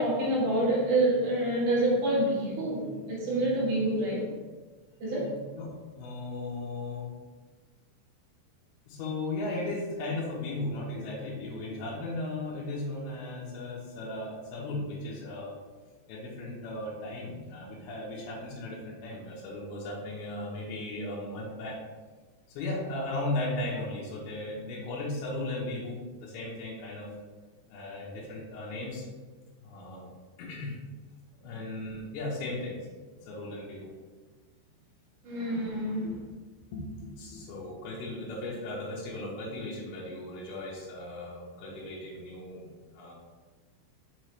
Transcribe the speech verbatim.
talking about, uh, uh, does it call Bihu? It's similar to Bihu, right? Is it? No. Uh, so yeah, it is kind of a bihu, not exactly bihu. In Jharkhand, uh, it is known as uh, Sara, Sarun, which is uh, a different uh, time, uh, which, ha- which happens in a different time. Uh, Sarun was happening uh, maybe a month back. So yeah, uh, around that time only. So they they call it Sarul and Bihu, the same thing, kind of uh, in different uh, names. Uh, and yeah, same things, Sarul and Bihu. Hmm. So cultiv- the fifth, uh, the festival of cultivation, where you rejoice uh, cultivating new. Uh,